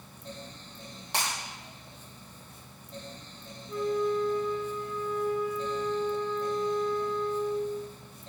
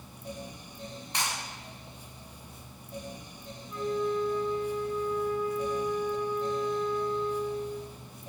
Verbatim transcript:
(no speech)